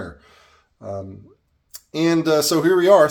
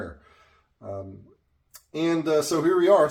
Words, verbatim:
Um, and uh, so here we are,